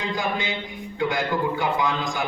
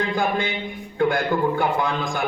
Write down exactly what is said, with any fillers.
आपने टोबैको, गुटखा, पान मसाला